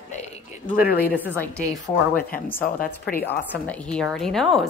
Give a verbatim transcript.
literally this is like day four with him. So that's pretty awesome that he already knows.